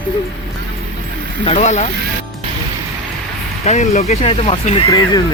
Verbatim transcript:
నడవాలా కానీ లొకేషన్ అయితే మస్తు క్రేజీ ఉంది.